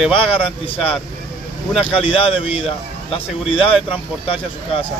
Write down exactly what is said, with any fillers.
Le va a garantizar una calidad de vida, la seguridad de transportarse a su casa.